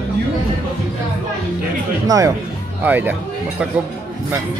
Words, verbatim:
Na jó, ajde, most akkor meg...